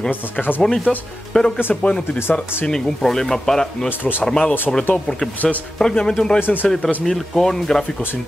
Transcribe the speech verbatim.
con estas cajas bonitas, pero que se pueden utilizar sin ningún problema para nuestros armados, sobre todo porque pues, es prácticamente un Ryzen Serie tres mil con gráficos